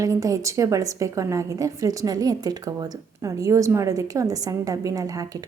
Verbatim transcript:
ಅಲ್ಲಿಗಿಂತ ಹೆಚ್ಚಿಗೆ ಬಳಸಬೇಕು ಅನ್ನೋ ಆಗಿದೆ ಫ್ರಿಜ್ನಲ್ಲಿ ಎತ್ತಿಟ್ಕೋಬೋದು. ನೋಡಿ ಯೂಸ್ ಮಾಡೋದಕ್ಕೆ ಒಂದು ಸಣ್ಣ ಡಬ್ಬಿನಲ್ಲಿ ಹಾಕಿಟ್ಕೊ